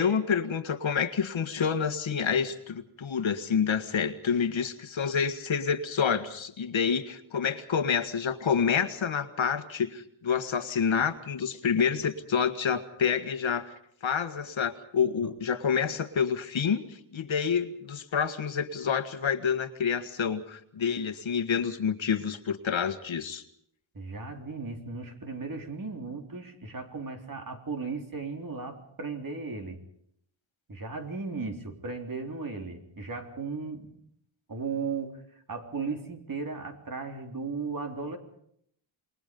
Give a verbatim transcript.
Uma pergunta, como é que funciona, assim, a estrutura, assim, da série? Tu me disse que são seis, seis episódios, e daí como é que começa? Já começa na parte do assassinato, um dos primeiros episódios, já pega e já faz essa, ou, ou, já começa pelo fim, e daí dos próximos episódios vai dando a criação dele, assim, e vendo os motivos por trás disso. Já de início, nos primeiros minutos, já começa a polícia indo lá prender ele. Já de início, prendendo ele, já com o, a polícia inteira atrás do adolescente.